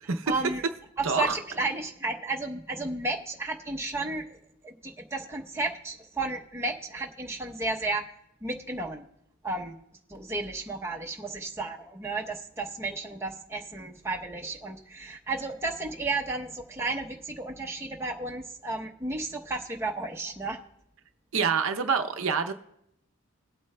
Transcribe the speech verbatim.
Ähm, auf Doch. solche Kleinigkeiten. Also, also Matt hat ihn schon, die, das Konzept von Matt hat ihn schon sehr, sehr mitgenommen. Ähm, so seelisch, moralisch, muss ich sagen, ne? dass, dass Menschen das essen freiwillig. Und also das sind eher dann so kleine, witzige Unterschiede bei uns, ähm, nicht so krass wie bei euch, ne? Ja, also bei, ja, das,